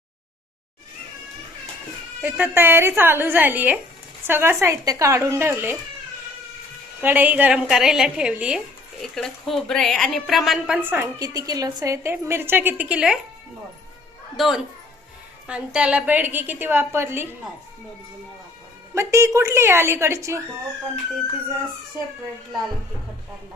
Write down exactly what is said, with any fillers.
इथं तयारी चालू झाली आहे. सगळं साहित्य काढून ठेवले. कढई गरम करायला ठेवली आहे. इकडं खोबरं आहे आणि प्रमाण पण सांग किती किलोचं आहे ते. मिरच्या किती किलो आहे? दोन. आणि त्याला बेडगी किती वापरली? मग ती कुठली अलीकडची? पण ती तिचं सेपरेट लाल तिखट काढला.